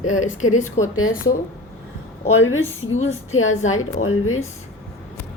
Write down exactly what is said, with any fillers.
इसके रिस्क होते हैं. So always use thiazide, always